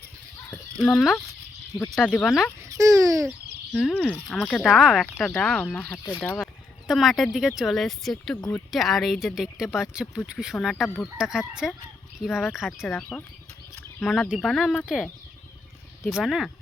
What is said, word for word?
মাম্মা ভুট্টা দিব না? হুম আমাকে দাও, একটা দাও, আমার হাতে দাও। তো মাঠের দিকে চলে এসেছি একটু ঘুরতে। আর এই যে দেখতে পাচ্ছ পুচকু সোনাটা ভুট্টা খাচ্ছে, কিভাবে খাচ্ছে দেখো। মনা দিবা না আমাকে? দিবা না?